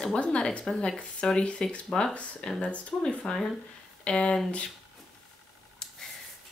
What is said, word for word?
It wasn't that expensive, like thirty-six bucks, and that's totally fine. And